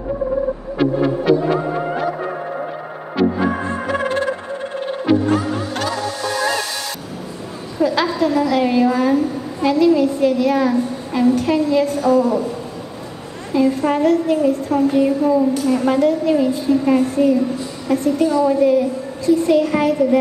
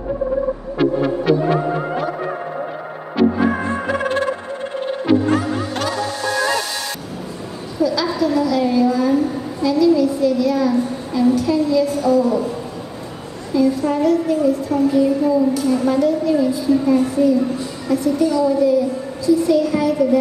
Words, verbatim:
Good afternoon, everyone. My name is Xie Jian. I'm ten years old. My father's name is Tong Ji-Hoon. My mother's name is Shin Ka-Sim. I'm sitting over there. Please say hi to them.